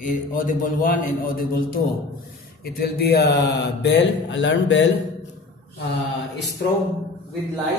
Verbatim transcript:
audible one and audible two. It will be a bell, alarm bell, uh, strobe with light.